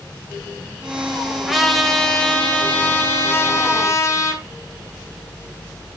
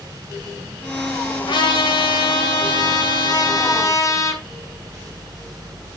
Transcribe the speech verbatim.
(no speech)